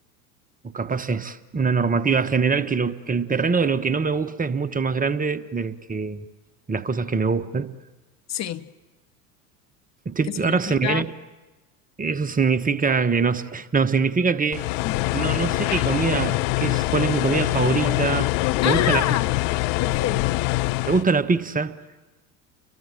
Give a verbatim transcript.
O capaz es una normativa general que, lo, que el terreno de lo que no me gusta es mucho más grande del que las cosas que me gustan. Sí. ¿Qué Estoy- ahora se me significa? viene, eso significa que no, sé- no, significa que no, no sé qué comida, qué es, cuál es mi comida favorita. Me gusta la, Ah, ok. me gusta la pizza,